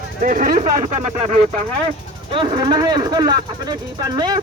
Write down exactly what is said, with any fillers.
तीसरी पार्ट का मतलब होता है जो सुना है उसको अपने जीवन में